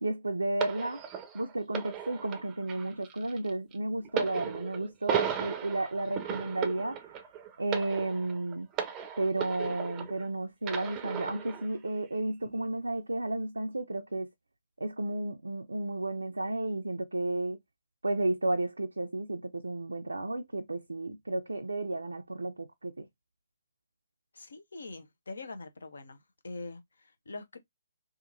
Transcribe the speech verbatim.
y después de verla busqué el contexto y como que entendí muchas cosas, entonces me gustó, la, me gustó la, la recomendaría, eh, pero, pero no sé, la sustancia, aunque sí eh, he visto como el mensaje que deja la sustancia y creo que es, es como un, un, un muy buen mensaje y siento que pues he visto varios clips así, siento que es un buen trabajo y que pues sí, creo que debería ganar por lo poco que sé. Sí, debió ganar, pero bueno. eh, los,